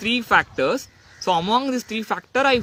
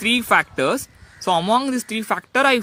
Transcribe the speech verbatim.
three factors. So among these three factors, I